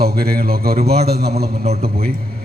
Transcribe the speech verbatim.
സൗകര്യങ്ങളൊക്കെ ഒരുപാട് നമ്മൾ മുന്നോട്ട് പോയി.